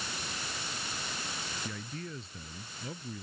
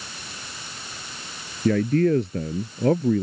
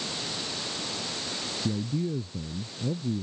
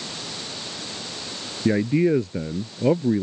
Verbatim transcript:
The ideas, then, of